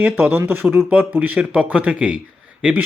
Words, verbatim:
নিয়ে তদন্ত শুরুর পর পুলিশের পক্ষ থেকেই এ